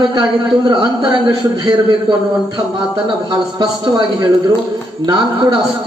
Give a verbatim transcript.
ಬೇಕಾಗಿತ್ತು ಅಂದ್ರೆ ಅಂತರಂಗ ಶುದ್ಧ ಇರಬೇಕು ಅನ್ನುವಂಥ ಮಾತನ್ನ ಬಹಳ ಸ್ಪಷ್ಟವಾಗಿ ಹೇಳಿದ್ರು. ನಾನು ಕೂಡ